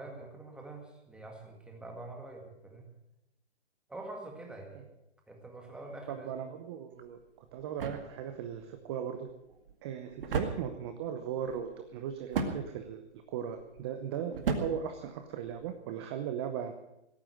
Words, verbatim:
ده كده ما خدهاش ليه؟ عشان كين بقى بعمل غير فاهمني. هو حظه كده يعني، هي بتبقى في الاول والاخر طب انا لازم. برضو كنت عايز اخد رايك في حاجه في ال- في الكوره برضو. آه، انت شايف مو- موضوع الفار والتكنولوجيا اللي دخلت في ال- الكوره ده ده طور احسن اكتر اللعبه ولا خلى اللعبه